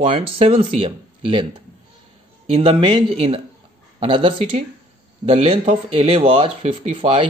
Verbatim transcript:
zero point seven centimeters length. In the mange in another city, the length of L A was fifty-five